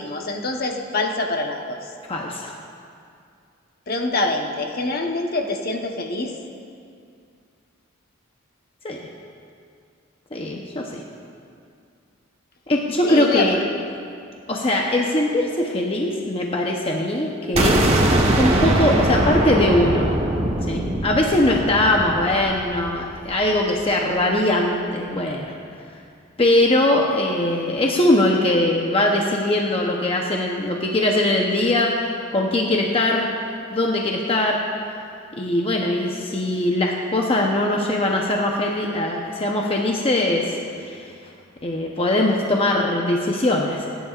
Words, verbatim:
Entonces, falsa para las dos. Falsa. Pregunta veinte. ¿Generalmente te sientes feliz? Sí. Sí, yo sí. Eh, yo sí, creo yo que... O sea, el sentirse feliz me parece a mí que es un poco... O sea, parte de uno. ¿Sí? A veces no estamos, bueno, algo que sea radiante, bueno. Pero eh, es uno el que va decidiendo lo que, hace en el, lo que quiere hacer en el día, con quién quiere estar, dónde quiere estar. Y bueno, y si las cosas no nos llevan a hacernos felices, a que seamos felices, eh, podemos tomar decisiones.